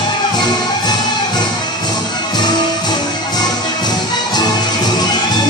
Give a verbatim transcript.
(no speech)